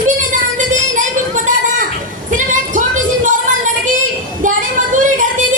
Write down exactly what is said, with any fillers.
नैतिक पता था, सिर्फ एक छोटी सी नॉर्मल लड़की दिहाड़ी मजदूरी करती थी।